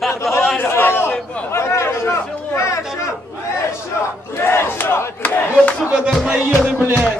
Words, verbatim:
Вот сука дармоеды, блядь.